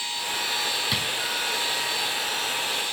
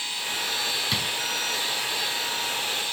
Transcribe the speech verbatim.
(no speech)